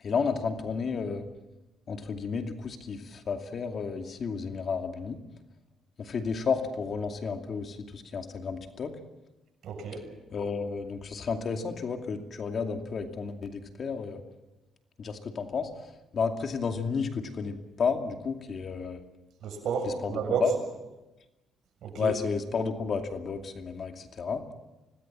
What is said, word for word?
Et là, on est en train de tourner, euh, entre guillemets, du coup, ce qu'il va faire euh, ici aux Émirats Arabes Unis. On fait des shorts pour relancer un peu aussi tout ce qui est Instagram, TikTok. Ok. Euh, donc ce serait intéressant, tu vois, que tu regardes un peu avec ton œil d'expert, euh, dire ce que tu en penses. Bah, après, c'est dans une niche que tu connais pas, du coup, qui est euh, Le sport, les sports de la combat. boxe. Ok. Ouais, c'est sport de combat, tu vois, boxe, M M A, et cetera.